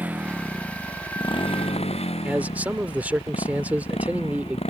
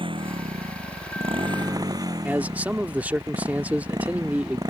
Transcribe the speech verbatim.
As some of the circumstances attending the